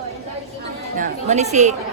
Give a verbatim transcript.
Nah, mana si